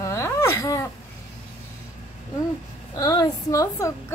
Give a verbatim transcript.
Ah. Mm. Oh, it smells so good.